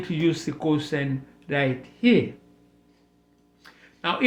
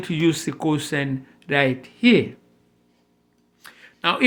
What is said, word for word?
to use the quotient right here. Now,